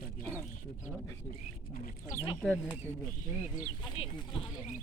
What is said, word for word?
Nanti nih